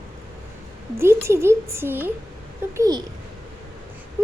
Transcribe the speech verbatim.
দিচ্ছি দিচ্ছি তো কি